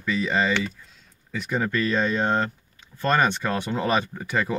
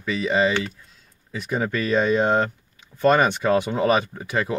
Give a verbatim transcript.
be a it's going to be a uh, finance car, so I'm not allowed to take